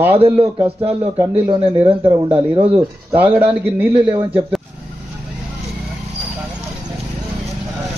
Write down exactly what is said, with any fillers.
బాధల్లో కష్టాల్లో కన్నీళ్ళలోనే నిరంతరం ఉండాలి. ఈరోజు తాగడానికి నీళ్లు లేవని చెప్తున్నారు.